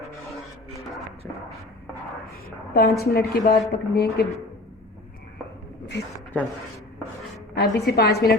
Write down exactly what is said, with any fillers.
पाँच मिनट के बाद पकने के चल अब इसे पाँच मिनट